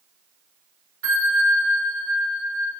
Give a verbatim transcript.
(no speech)